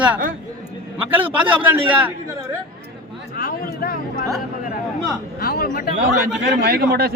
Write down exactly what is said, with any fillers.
மக்களுக்கு பாதுகாப்பு தான் நீங்க அவங்களுக்கு தான் அவங்க பாதுகாப்பு அவங்களுக்கு மட்டும் ஒரு அஞ்சு பேர் மயக்க மாட்டா